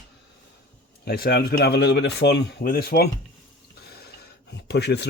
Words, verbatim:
Like I said, I'm just going to have a little bit of fun with this one and push it through.